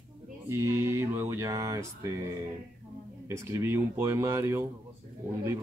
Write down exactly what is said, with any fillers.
y luego ya este, escribí un poemario, un libro